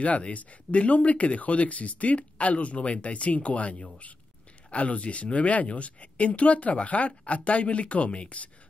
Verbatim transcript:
del hombre que dejó de existir a los noventa y cinco años. A los diecinueve años, entró a trabajar a Timely Comics,